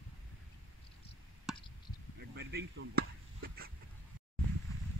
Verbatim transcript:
Bij de Dington.